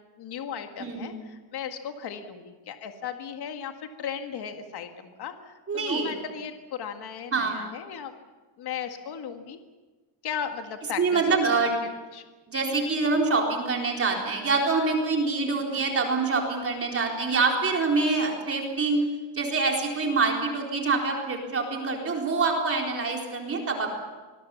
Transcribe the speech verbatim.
New item है, हुँ। मैं इसको खरीदूंगी, क्या ऐसा भी है या फिर ट्रेंड है इस आइटम का, तो नो नहीं, मैटर ये पुराना है नया हाँ, है या मैं इसको लूंगी, क्या मतलब इसमें फैक्टर्स मतलब रहते हैं अ, आपके डिसीजन? जैसे कि जब हम शॉपिंग करने जाते हैं, या तो हमें कोई नीड होती है तब हम शॉपिंग करने जाते हैं, या फिर हमें थ्रिफ्टिंग जैसे ऐसी कोई मार्केट होती है जहाँ पे आप थ्रिफ्ट शॉपिंग करते हो, वो आपको एनालाइज़ करनी है तब आप